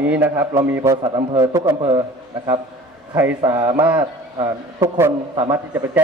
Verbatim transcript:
นี้นะครับเรามีบริษัทอำเภอทุกอำเภอนะครับใครสามารถทุกคนสามารถที่จะไปแจ้ง